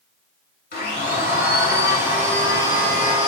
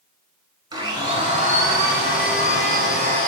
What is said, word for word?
(no speech)